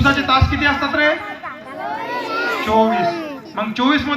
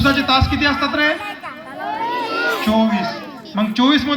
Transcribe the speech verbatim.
तास किती असतात रे? चोवीस. मग चोवीस